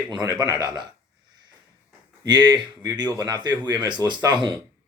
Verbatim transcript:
उन्होंने बना डाला। ये वीडियो बनाते हुए मैं सोचता हूँ